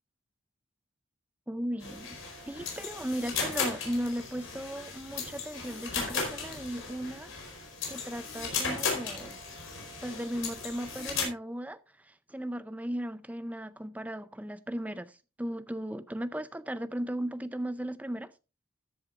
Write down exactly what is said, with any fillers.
Uy, sí, pero mira que no, no le he puesto mucha atención. De hecho, creo que me vi una que trata como, pues del mismo tema, pero en una boda. Sin embargo, me dijeron que nada comparado con las primeras. ¿Tú, tú, tú me puedes contar de pronto un poquito más de las primeras?